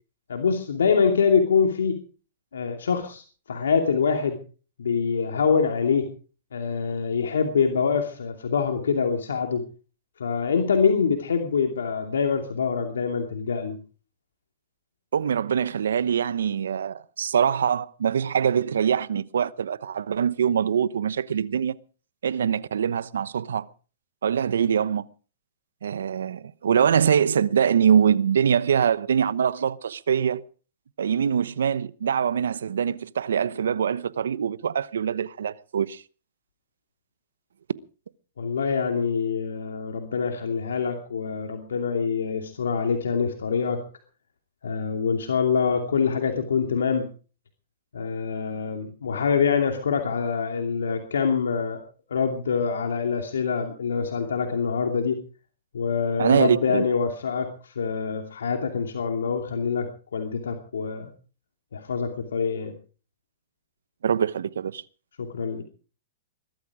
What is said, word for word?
بص دايما كده بيكون في آه، شخص في حياة الواحد بيهون عليه، آه، يحب يبقى واقف في ظهره كده ويساعده. فأنت مين بتحبه يبقى دايما في ظهرك، دايما تلجأ له؟ امي ربنا يخليها لي، يعني آه، الصراحه ما فيش حاجه بتريحني في وقت ابقى تعبان فيه ومضغوط ومشاكل الدنيا الا ان اكلمها اسمع صوتها، اقول لها ادعي لي يا امه. آه، ولو انا سايق صدقني والدنيا فيها الدنيا عماله تلطش فيا يمين وشمال، دعوه منها صدقني بتفتح لي الف باب والف طريق وبتوقف لي ولاد الحلال في وشي. والله يعني آه، ربنا يخليها لك وربنا يسترها عليك يعني في طريقك. آه، وإن شاء الله كل حاجة تكون تمام. آه، وحابب يعني أشكرك على الكم آه، رد على الأسئلة اللي أنا سألتها لك النهاردة دي. عناية ورب يعني ليك. يوفقك في في حياتك إن شاء الله، ويخلي لك والدتك ويحفظك في الطريق يعني. يا رب يخليك يا باشا. شكرا لك.